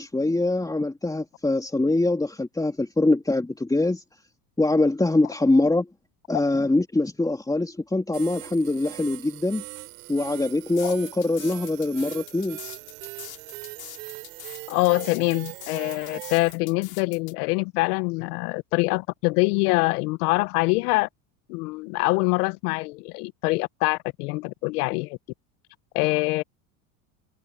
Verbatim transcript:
شوية، عملتها في صينية ودخلتها في الفرن بتاع البوتاجاز وعملتها متحمرة آه مش مسلوقة خالص، وكان طعمها الحمد لله حلو جدا وعجبتنا وكررناها بدل المرة اتنين. اه تمام. آه، ده بالنسبة للأرانب فعلا آه، الطريقة التقليدية المتعارف عليها. مم، أول مرة أسمع ال- الطريقة بتاعتك اللي أنت بتقولي عليها دي. آه،